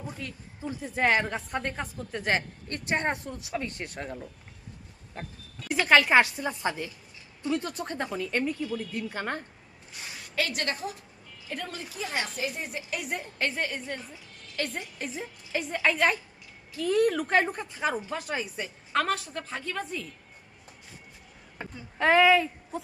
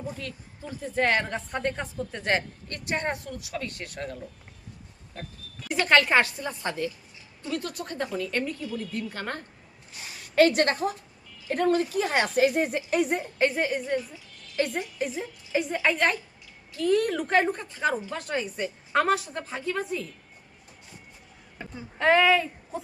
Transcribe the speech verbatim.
বটি তুলতে যায় আর ছাদে কাজ করতে যায়, এই চেহারা চুল সবই শেষ হয়ে গেল। এই যে কালকে আসছিলা ছাদে, তুমি তো চোখে দেখো নি, এমনি কি বলি দিন কানা। এই যে দেখো এটার মধ্যে কি হায় আছে, এই যে এই যে এই যে এই যে এই যে এই যে এই যে এই যে কি লুকায় লুকায় থাকার অভ্যাস হয়ে গেছে আমার সাথে ফাঁকিবাজি। এই